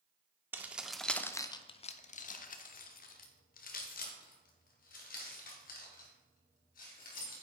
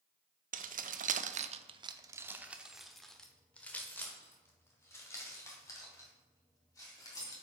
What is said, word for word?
(no speech)